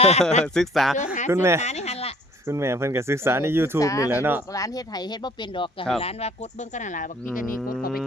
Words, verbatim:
ศึกษาคุณแม่คุณแม่เพิ่นก็ศึกษาใน YouTube นี่แหละเนาะร้านเฮ็ดไห้เฮ็ดบ่เป็นดอกก็ร้านว่ากดเบิ่งกันนั่นล่ะบักพี่กันนี่กดเข้าไป